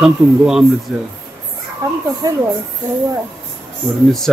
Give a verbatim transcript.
خامته من جوه عامله ازاي؟ خامته حلوه بس هو ورنيش